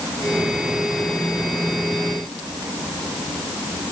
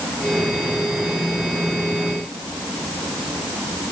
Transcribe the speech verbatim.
(no speech)